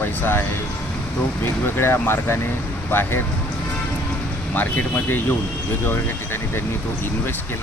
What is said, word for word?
पैसा आहे तो वेगवेगळ्या मार्गाने बाहेर मार्केटमध्ये येऊन वेगवेगळ्या ठिकाणी त्यांनी तो इन्व्हेस्ट केला.